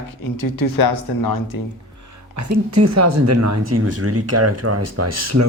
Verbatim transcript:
into two thousand nineteen? I think two thousand nineteen was really characterized by slow